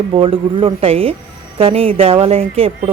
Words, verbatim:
బోల్డ్ గుళ్ళు ఉంటాయి, కానీ ఈ దేవాలయంకి ఎప్పుడు